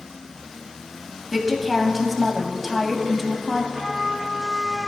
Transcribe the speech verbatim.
Victor Carrington's mother retired into a con-